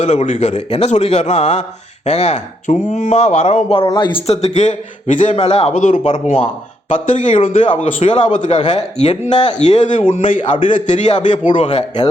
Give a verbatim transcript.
அதில் சொல்லியிருக்காரு. என்ன சொல்லியிருக்காருன்னா, ஏங்க சும்மா வரவும் போகிறவங்களாம் இஷ்டத்துக்கு விஜய் மேலே அவதூறு பரப்புவான். பத்திரிகைகள் வந்து அவங்க சுயலாபத்துக்காக என்ன ஏது உண்மை அப்படின்னு தெரியாமையே போடுவாங்க.